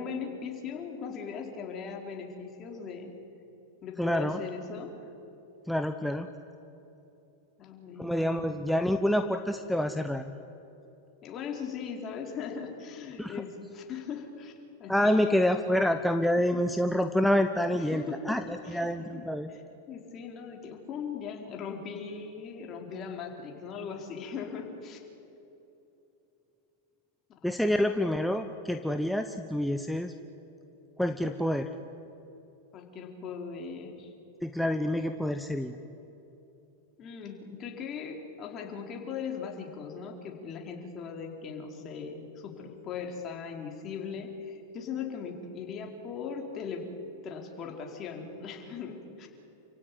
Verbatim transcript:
beneficio? ¿Consideras que habría beneficios de, de poder Claro, hacer eso? claro, claro. A Como ver. digamos, ya ninguna puerta se te va a cerrar. Y bueno, eso sí, ¿sabes? Es- Ay, me quedé afuera, cambia de dimensión, rompe una ventana y entra. Ah, ya estoy adentro otra vez. y sí, ¿no? De que, ¡pum! Ya, rompí, rompí la Matrix, ¿no? Algo así. ¿Qué sería lo primero que tú harías si tuvieses cualquier poder? Cualquier poder. Sí, claro, y dime qué poder sería. Mm, creo que, o sea, como que hay poderes básicos, ¿no? Que la gente se va de que, no sé, super fuerza, invisible. Yo siento que me iría por teletransportación.